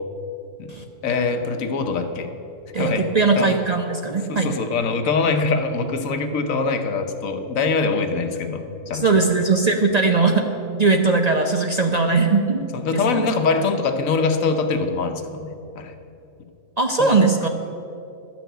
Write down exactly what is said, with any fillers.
うん、えー、プルティゴードだっけ？やえー、ばい。コップ屋の体あの、感ですかね。はい。そうそうそう、あの、歌わないから、僕その曲歌わないから、ちょっと題名では覚えてないんですけど、ちゃんと。そうですね。女性二人のデュエットだから鈴木さん歌わないそう、でたまになんかですよね。バリトンとかテノールが下歌ってることもあるんですけどね、あれ。あ、そうなんですか。